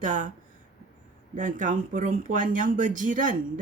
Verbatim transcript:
wanita dan kaum perempuan yang berjiran